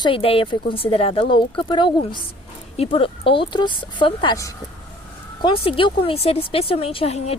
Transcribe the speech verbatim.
Sua ideia foi considerada louca por alguns e por outros fantástica. Conseguiu convencer especialmente a rainha